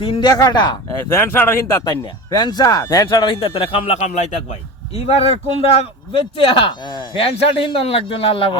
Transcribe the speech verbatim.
তিনটা কাটা ফ্যান শাড়া হিন তার তাইনা ফ্যান শাড় ফ্যান শাড়া হিন তার কামলা কামলাই তাক ভাই এবারের কুমড়া বেচে ফ্যান শাড় হিন লাগতো না আল্লাহ